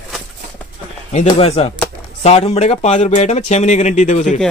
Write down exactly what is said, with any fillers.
ये देखो ऐसा साठ में पड़ेगा, पांच रुपए आइटम, छह महीने गारंटी देखो।